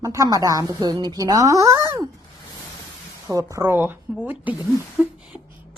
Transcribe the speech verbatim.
มันธรรมดาไปถึงนี่พี่น้องโพดโปรบู๊ดดิน